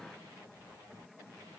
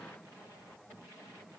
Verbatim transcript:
(no speech)